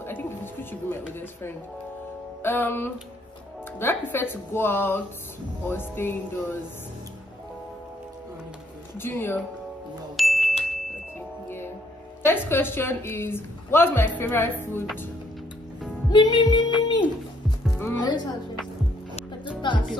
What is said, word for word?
I think Biscuit should be my oldest friend. Um, do I prefer to go out or stay indoors? Mm. Junior. Wow. Okay, yeah. Next question is, what's my favorite food? Me, me, me, me, me. Mm. I just have potato and